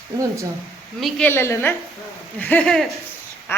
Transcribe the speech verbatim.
लोणचं मी केलेलं ना.